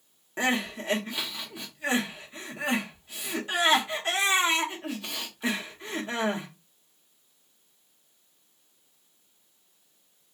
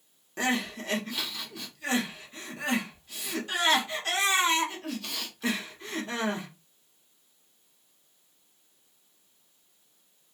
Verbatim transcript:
(no speech)